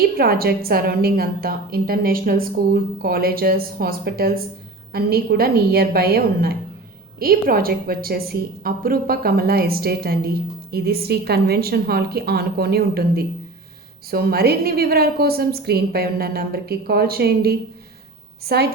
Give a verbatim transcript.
ఈ project surrounding అంతా international school, colleges, hospitals అన్నీ కూడా నియర్ బైయే ఉన్నాయి. ఈ ప్రాజెక్ట్ వచ్చేసి అపురూప కమలా ఎస్టేట్ అండి. ఇది శ్రీ కన్వెన్షన్ హాల్కి ఆనుకొని ఉంటుంది. సో మరిన్ని వివరాల కోసం స్క్రీన్పై ఉన్న నెంబర్కి కాల్ చేయండి. సైట్